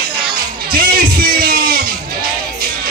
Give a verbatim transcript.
Jai Sriram.